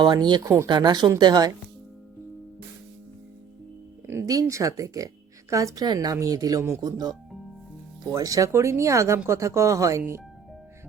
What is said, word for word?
খাওয়া নিয়ে খোঁটা না শুনতে হয়। দিন সাতেকে কাজ প্রায় নামিয়ে দিল মুকুন্দ। পয়সা কড়ি নিয়ে আগাম কথা কওয়া হয়নি।